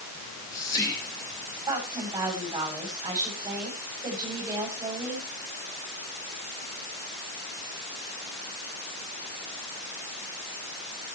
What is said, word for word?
See. About ten thousand dollars, I should say, said Jimmie Dale slowly.